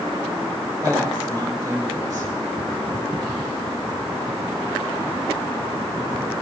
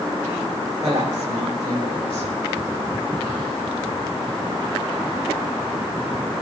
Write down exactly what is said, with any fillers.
Relax the mind,